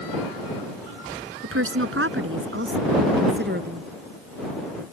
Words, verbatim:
The personal property is also considerable.